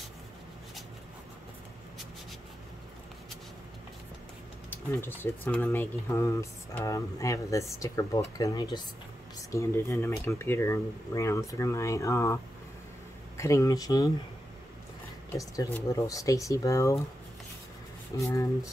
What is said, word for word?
I just did some of the Maggie Holmes. Um, I have this sticker book, and I just scanned it into my computer and ran them through my uh, cutting machine. Just did a little Stacy bow, and